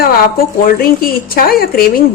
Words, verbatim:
आपको cold drink की इच्छा या क्रेविंग